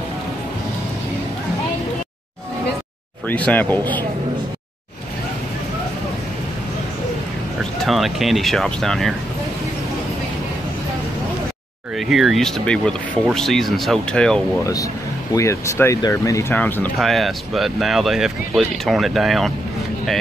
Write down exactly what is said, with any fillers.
Free samples. There's a ton of candy shops down here. Area here used to be where the Four Seasons Hotel was. We had stayed there many times in the past, but now they have completely torn it down.